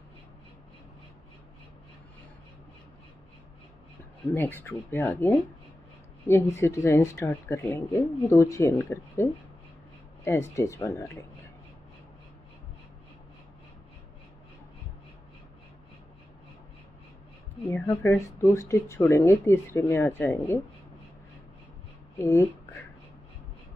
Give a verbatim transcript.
Next row पे आ गए, यहीं से डिज़ाइन स्टार्ट कर लेंगे। दो चेन करके ए स्टिच बना लेंगे। यहाँ फ्रेंड्स दो स्टिच छोड़ेंगे, तीसरे में आ जाएंगे। एक